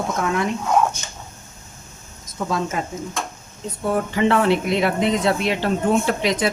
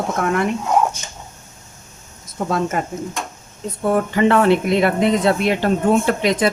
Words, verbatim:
पकाना नहीं, इसको बंद कर देना। इसको ठंडा होने के लिए रख देंगे। जब ये रूम टेम्परेचर